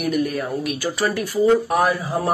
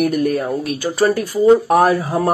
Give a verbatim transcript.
ले आऊंगी। जो चौबीस आवर हम